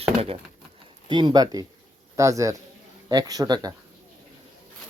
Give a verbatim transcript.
টাকা। তিন বাটি তাজের একশো টাকা।